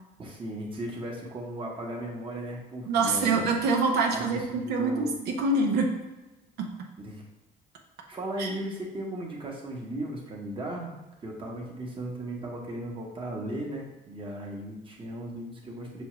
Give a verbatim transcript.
Sim, se eu tivesse como apagar a memória, né? Nossa, eu, Putz, eu tenho vontade de fazer isso com filme e com, assistindo. e com livro. de- Falar em livro, você tem alguma indicação de livros para me dar? Porque eu tava aqui pensando também, tava querendo voltar a ler, né? E aí tinha uns livros que eu gostaria